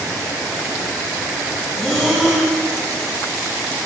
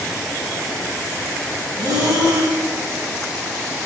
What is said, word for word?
(no speech)